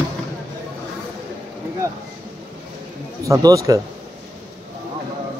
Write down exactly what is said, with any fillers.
संतोष का